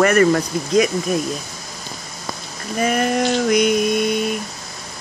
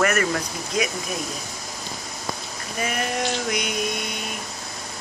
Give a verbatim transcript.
Weather must be getting to you. Chloe.